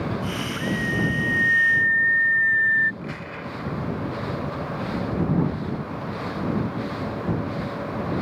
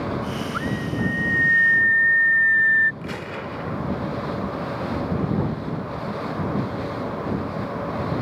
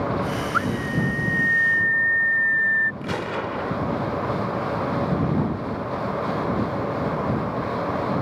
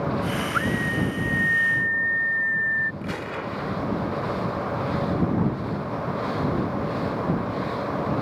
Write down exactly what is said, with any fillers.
(no speech)